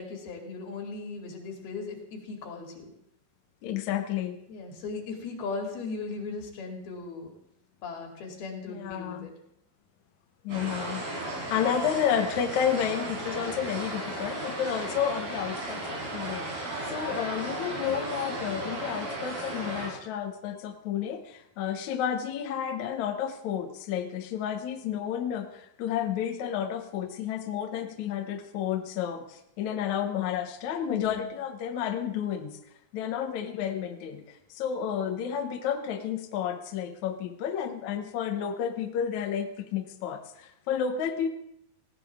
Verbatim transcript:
Like you said, you will only visit these places if, if he calls you. Exactly. Yeah, so if he calls you, he will give you the strength to uh, strength to deal Yeah. with it. Yeah. Another uh, trek I went, which was also very difficult, it was also on the outskirts of Pune. So, uh, you would know that uh, in the outskirts of Maharashtra, outskirts of Pune, uh, Shivaji had a lot of forts. Like uh, Shivaji is known uh, to have built a lot of forts. He has more than three hundred forts uh, in and around Maharashtra, and majority of them are in ruins. They are not very well maintained. So uh, they have become trekking spots like for people, and, and for local people they are like picnic spots. For local people